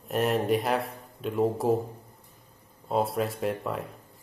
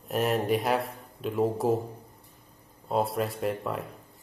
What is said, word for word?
and they have the logo of Raspberry Pi.